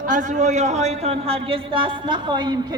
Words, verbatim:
از رویاهایتان هرگز دست نخواهیم